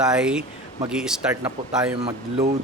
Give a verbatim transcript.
Tay, mag-i-start na po tayo mag-load